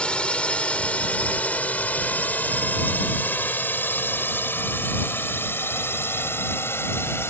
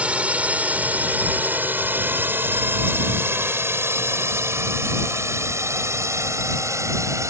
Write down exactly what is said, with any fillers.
(no speech)